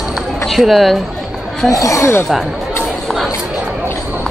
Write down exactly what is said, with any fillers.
去了三四次了吧。